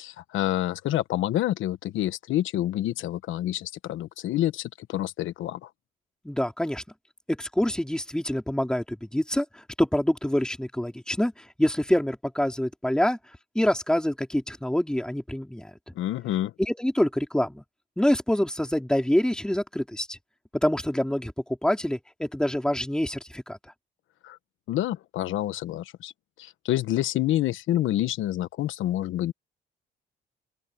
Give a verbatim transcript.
Э, скажи, а помогают ли вот такие встречи убедиться в экологичности продукции, или это все-таки просто реклама? Да, конечно. Экскурсии действительно помогают убедиться, что продукты выращены экологично, если фермер показывает поля и рассказывает, какие технологии они применяют. Угу, И это не только реклама, но и способ создать доверие через открытость, потому что для многих покупателей это даже важнее сертификата. да, пожалуй, соглашусь. То есть для семейной фирмы личное знакомство может быть